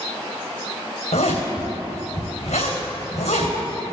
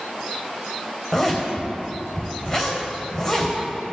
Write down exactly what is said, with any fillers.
(no speech)